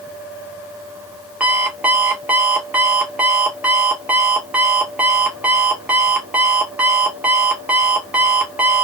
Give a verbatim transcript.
(no speech)